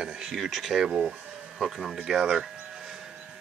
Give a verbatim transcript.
and a huge cable hooking them together.